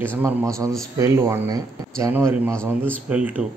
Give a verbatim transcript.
December மாதம் வந்து spell ஒன்று, ஜனவரி மாதம் வந்து ஸ்பெல் டூ.